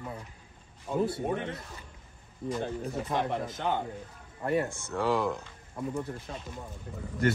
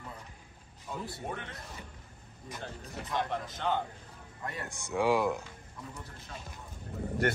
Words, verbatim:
Oh, you ordered it? Yeah, it's a pop out of shop. Oh, yes. So I'm gonna go to the shop tomorrow. Okay? Just